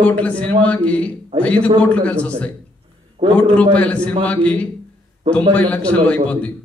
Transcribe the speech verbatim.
కోట్ల సినిమాకి ఐదు కోట్లు కలిసి వస్తాయి. కోటి రూపాయల సినిమాకి తొంభై లక్షలు అయిపోద్ది.